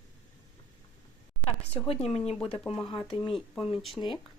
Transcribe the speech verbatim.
Так, сьогодні мені буде допомагати мій помічник.